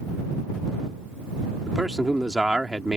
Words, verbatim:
The person whom the Tsar had made